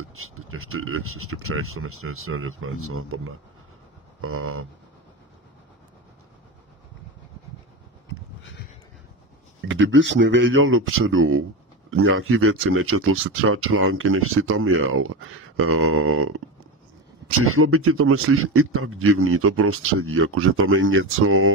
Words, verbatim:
teď, teď ještě, ještě přemýšlím, ještě něco, něco, něco napadne. Uh, Kdybys nevěděl dopředu nějaký věci, nečetl si třeba články, než si tam jel, uh, přišlo by ti to, myslíš, i tak divný to prostředí, jakože tam je něco